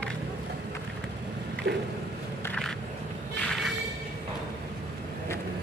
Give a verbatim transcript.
(no speech)